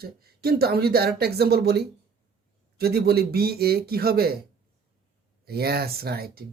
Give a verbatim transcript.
কিন্তু আমি যদি আরেকটা এক্সাম্পল বলি, যদি বলি বি এ কি হবে? Yes right,